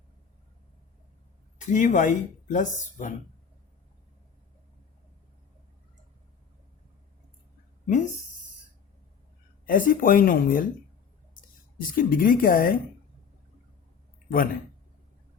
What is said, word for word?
Three Y plus one means ऐसी polynomial जिसकी degree क्या है, वन है।